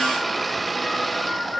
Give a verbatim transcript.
(no speech)